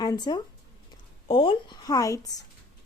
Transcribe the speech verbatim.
Answer: all heights